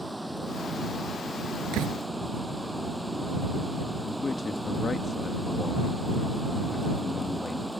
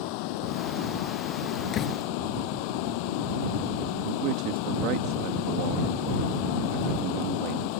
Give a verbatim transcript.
which is the right side of the wall.